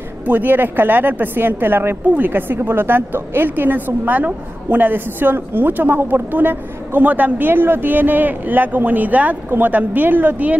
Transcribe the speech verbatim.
pudiera escalar al presidente de la República. Así que por lo tanto él tiene en sus manos una decisión mucho más oportuna, como también lo tiene la comunidad, como también lo tiene